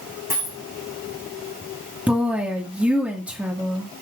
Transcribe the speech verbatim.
Boy, are you in trouble.